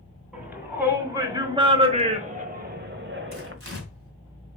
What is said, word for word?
Hold the humanities!